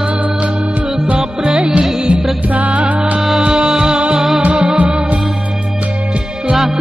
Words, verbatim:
សពព្រៃព្រឹក្សា